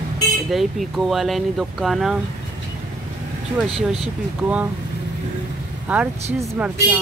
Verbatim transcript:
Ed è picco valeni dokkana. Chu ashi ashi picco. Har cheez marcha.